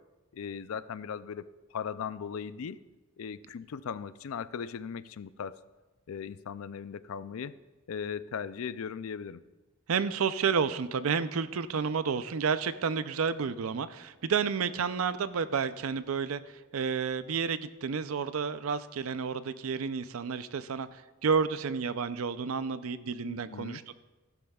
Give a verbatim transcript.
Eee, zaten biraz böyle paradan dolayı değil, eee, kültür tanımak için, arkadaş edinmek için bu tarz, eee, insanların evinde kalmayı, eee, tercih ediyorum diyebilirim. Hem sosyal olsun tabii hem kültür tanıma da olsun. Gerçekten de güzel bir uygulama. Bir de, hani, mekânlarda be belki, hani, böyle, eee, bir yere gittiniz, orada rastgele, hani, oradaki yerel insanlar, işte, sana gördü senin yabancı olduğunu, anladı dilinden Hı hı. konuştuğunu.